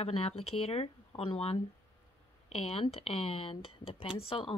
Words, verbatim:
have an applicator on one end and the pencil on